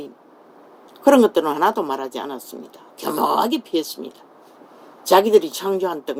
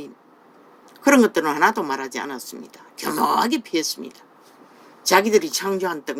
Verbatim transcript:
그런 것들은 하나도 말하지 않았습니다. 교묘하게 피했습니다. 자기들이 창조한 떡